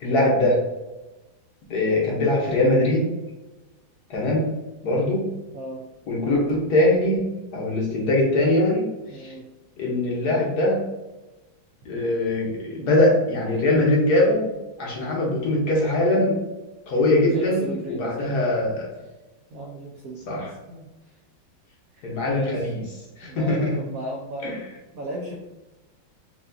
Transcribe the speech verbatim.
اللاعب ده آه، كان بيلعب في ريال مدريد. تمام. برضو. اه. والكلو التاني او الاستنتاج التاني يعني مم. ان اللاعب ده آه، بدأ يعني ريال مدريد جابه عشان عمل بطولة كأس عالم قوية جيمس جدا رودريجيز. وبعدها. اه جيمس رودريجيز. صح. المعلم ماشي. خميس. ما ما ما ما لعبش